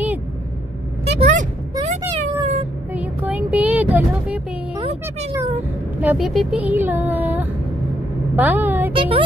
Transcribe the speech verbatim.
Are you going, babe? I love you, babe. Love you, baby Ela. Bye, babe.